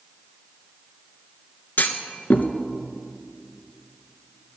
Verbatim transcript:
(no speech)